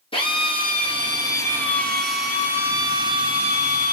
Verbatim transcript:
(no speech)